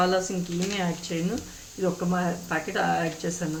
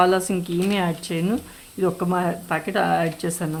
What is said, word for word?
చాలా ఇంకేమీ యాడ్ చేయను. ఇది ఒక ప్యాకెట్ యాడ్ చేశాను.